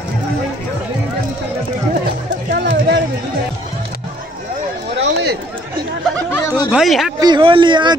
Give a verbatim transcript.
तो भाई हैप्पी होली आज।